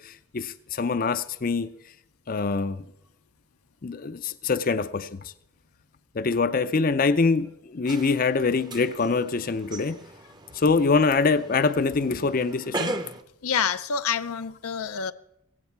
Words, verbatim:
if someone asks me uh, th- such kind of questions. That is what I feel, and I think we we had a very great conversation today. So you want to add up, add up anything before we end this session? Yeah, so I want to uh,